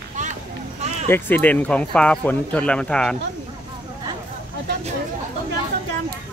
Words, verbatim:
อุบิเหตุของฟ้าฝนชลประทาน